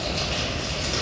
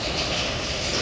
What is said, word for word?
(no speech)